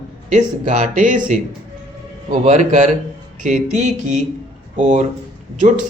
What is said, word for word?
इस घाटे से उबरकर खेती की ओर जुट